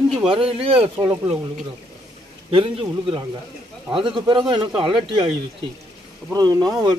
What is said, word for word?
இங்கே வரையிலேயே சோளக்குள்ளே விழுகுறாங்க, எரிஞ்சு விழுகுறாங்க. அதுக்கு பிறகு எனக்கு அலர்ட்டி ஆகிடுச்சு. அப்புறம் நான்